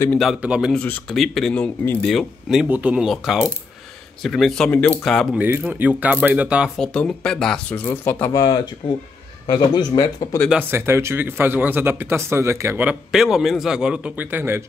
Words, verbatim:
ter me dado pelo menos o script, ele não me deu, nem botou no local. Simplesmente só me deu o cabo mesmo, e o cabo ainda tava faltando pedaços, faltava tipo mais alguns metros para poder dar certo. Aí eu tive que fazer umas adaptações aqui. Agora, pelo menos agora eu tô com internet.